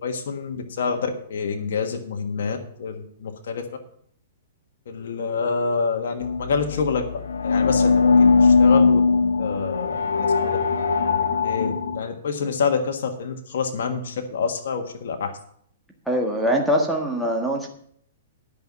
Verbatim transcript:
بايثون بتساعدك في إنجاز المهمات المختلفة في ال- يعني في مجال شغلك بقى. يعني مثلا انت ممكن تشتغل وت يعني اسمه إيه ده إيه، يعني بايثون يساعدك اصلا في ان انت تخلص مهام بشكل اسرع وبشكل احسن. ايوه، يعني انت مثلا ناوي